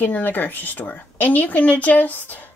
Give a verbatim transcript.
in the grocery store. And you can adjust